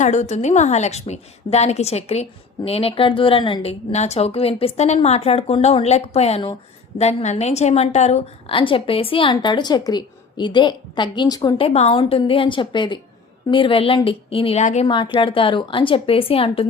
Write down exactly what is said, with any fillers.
అడుగుతుంది మహాలక్ష్మి. దానికి చక్రి, నేనెక్కడ దూరానండి, నా చౌకి వినిపిస్తే నేను మాట్లాడకుండా ఉండలేకపోయాను, దానికి నన్నేం చేయమంటారు అని చెప్పేసి అంటాడు చక్రి. ఇదే తగ్గించుకుంటే బాగుంటుంది అని చెప్పేది, మీరు వెళ్ళండి, ఈయన ఇలాగే మాట్లాడతారు అని చెప్పేసి అంటుంది.